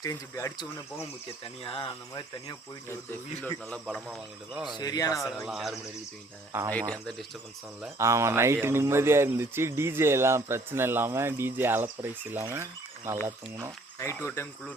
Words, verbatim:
Change இப்படி அடிச்ச உடனே போக முடியாது தனியாக, அந்த மாதிரி தனியாக போயிட்டு வீட்டில் நல்லா பலமாக வாங்கிட்டதும் சரியான ஆறு மணி வரைக்கும் தூங்கிட்டாங்க. நைட்டு எந்த டிஸ்டர்பன்ஸும் இல்லை. ஆமாம், நைட்டு நிம்மதியாக இருந்துச்சு. டிஜே எல்லாம் பிரச்சனை இல்லாமல், டிஜே அலப்பரைஸ் இல்லாமல் நல்லா தூங்கணும். நைட்டு ஒரு டைம் குளிர்